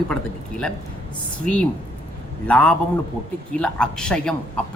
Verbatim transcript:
படத்துக்கு கீழே ஸ்ரீம் லாபம்னு போட்டு கீழே அக்ஷயம் அப்படி